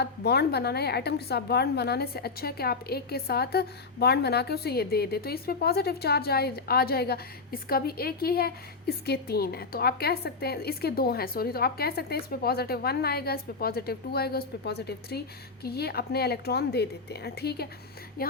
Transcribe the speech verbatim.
Bond बनाना है, atom के साथ बॉन्ड बनाने से अच्छा है कि आप एक के साथ बॉन्ड बना के उसे ये दे दे, तो इसमें पॉजिटिव चार्ज आ जाएगा। इसका भी एक ही है, इसके तीन है, तो आप कह सकते हैं इसके दो हैं सॉरी, तो आप कह सकते हैं इस पर पॉजिटिव वन आएगा, इस पर पॉजिटिव टू आएगा, उस पर पॉजिटिव थ्री, कि ये अपने इलेक्ट्रॉन दे देते हैं। ठीक है, यहाँ